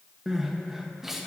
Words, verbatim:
(no speech)